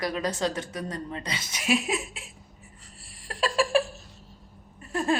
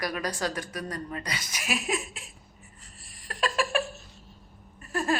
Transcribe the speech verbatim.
కూడా సదురుతుంది అనమాట.